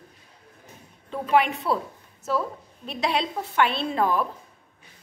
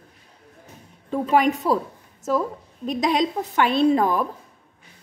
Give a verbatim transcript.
two point four. So with the help of fine knob,